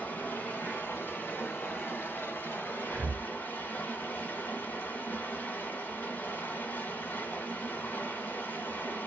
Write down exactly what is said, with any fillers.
(no speech)